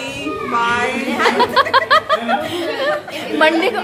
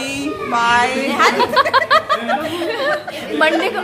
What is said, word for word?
Monday को